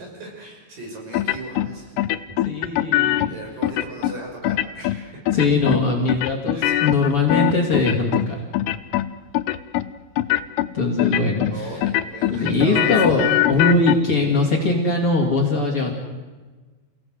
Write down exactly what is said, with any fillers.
Sí, son bien activos. Sí. Pero ¿cómo es cuando se dejan tocar? Sí, no, a mis gatos normalmente se dejan tocar. Entonces, bueno. No, listo. Uy, ¿quién? No sé quién ganó. Vos, Sebastián.